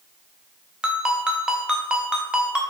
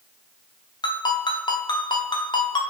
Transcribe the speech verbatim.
(no speech)